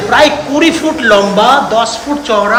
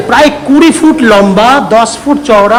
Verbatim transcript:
প্রায় কুড়ি ফুট লম্বা, দশ ফুট চওড়া।